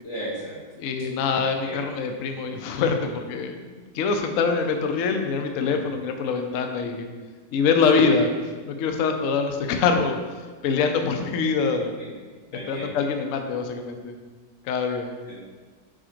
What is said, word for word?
Y nada, en mi carro me deprimo bien fuerte porque quiero sentarme en el Metorriel, mirar mi teléfono, mirar por la ventana y, y ver la vida. No quiero estar atorado en este carro peleando por mi vida, Sí, es esperando que que alguien me mate, básicamente, cada día.